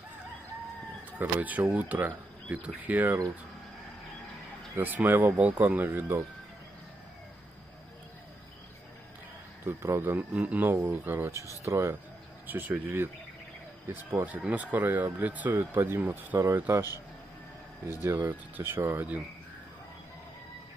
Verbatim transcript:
Короче, утро, петухи орут. Это с моего балкона видок. Тут, правда, новую, короче, строят. Чуть-чуть вид испортили. Но скоро ее облицуют, поднимут второй этаж и сделают тут еще один.